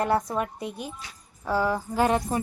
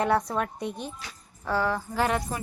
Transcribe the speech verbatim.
त्याला असं वाटते की घरात कोण